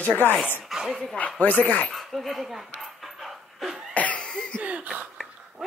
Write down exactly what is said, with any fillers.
Where's your guys? Where's the guy? Where's the guy? Go get the guy.